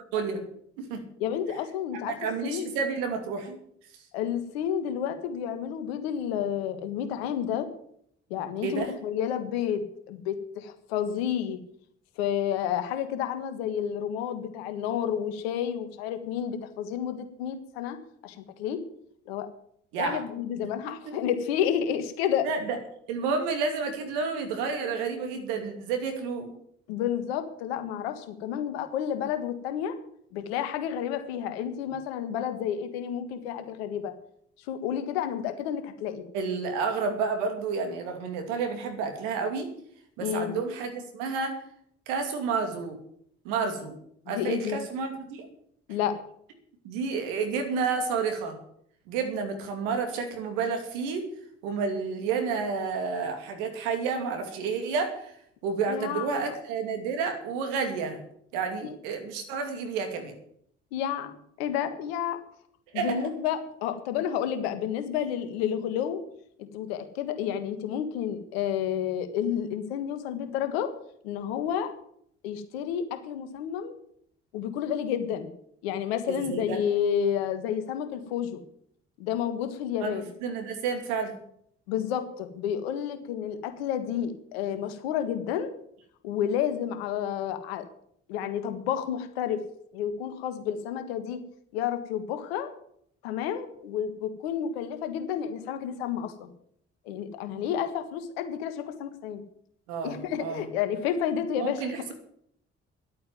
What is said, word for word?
دنيا يا بنتي أصلا أنت ما عارفة تعمليش الصين، حسابي الا ما تروحي. الصين دلوقتي بيعملوا بيض ال- الميت عام ده. يعني انت ايه ده؟ متخيلة بيض بتحفظيه في حاجة كده عاملة زي الرماد بتاع النار وشاي ومش عارف مين، بتحفظيه لمدة مية سنة عشان تاكليه. اللي هو ايه يا يعني جدعان، زمانها احفنت فيه ايش كده. لا ده المهم لازم اكيد لونه يتغير، غريبه جدا ازاي بياكلوا. بالظبط، لا معرفش. وكمان بقى كل بلد والتانية بتلاقي حاجة غريبة فيها. انت مثلا بلد زي ايه تاني ممكن فيها حاجة غريبة؟ شو قولي كده، انا متأكدة انك هتلاقي. الاغرب بقى برضو، يعني رغم ان ايطاليا بنحب اكلها قوي، بس عندهم امم حاجه اسمها كاسو مازو. مارزو. دي عارفه ايه ايه دي؟ الكاسو مارزو دي؟ لا. دي جبنه صارخه، جبنه متخمره بشكل مبالغ فيه، ومليانه حاجات حيه معرفش ايه هي، وبيعتبروها يا اكله نادره وغاليه، يعني مش هتعرفي تجيبيها كمان. يا ايه ده يا. بالنسبة اه طب انا هقول لك بقى بالنسبة لل- للغلو. انت متأكدة يعني انت ممكن آه الانسان يوصل بيه الدرجة ان هو يشتري اكل مسمم وبيكون غالي جدا؟ يعني مثلا ازاي زي ده؟ زي سمك الفوجو ده موجود في ما اليابان. المفروض ان ده سام فعلا. بالظبط، بيقول لك ان الاكله دي آه، مشهوره جدا، ولازم على ع- يعني طباخ محترف يكون خاص بالسمكه دي يعرف يطبخها. تمام. وبتكون مكلفه جدا لان السمكه دي سامه اصلا. يعني انا ليه ادفع فلوس قد كده عشان اكل سمك سام؟ اه اه. يعني فين فايدته يا باشا؟ ممكن يحصل